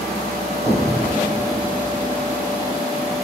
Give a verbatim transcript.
(no speech)